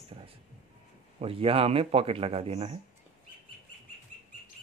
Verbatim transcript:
इस तरह से, और यहाँ हमें पॉकेट लगा देना है।